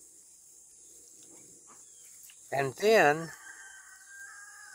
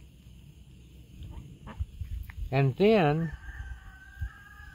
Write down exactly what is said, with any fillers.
And then